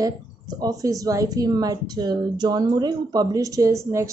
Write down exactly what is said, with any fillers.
death of his wife, he met uh, John Murray, who published his next